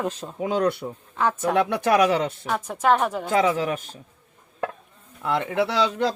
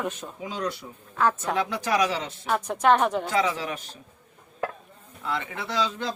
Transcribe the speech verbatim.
পনেরোশো পনেরোশো আচ্ছা তাহলে আপনার চার হাজার আসছে আচ্ছা চার হাজার চার হাজার আসছে আর এটাতে আসবে